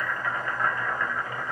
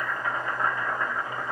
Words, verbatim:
(no speech)